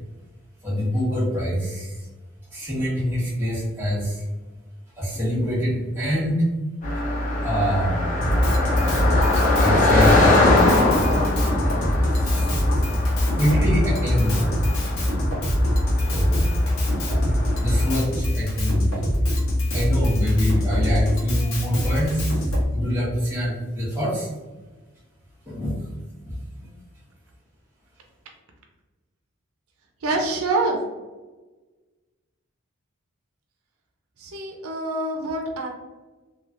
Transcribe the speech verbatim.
for the Booker Prize, cementing its place as a celebrated and uh, I would say critically acclaimed research activity. I know maybe I'll add a few more points. Would you like to share your thoughts? Yeah, sure. See, uh, what